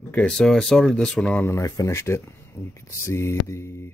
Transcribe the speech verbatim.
Okay, so I soldered this one on and I finished it. You can see the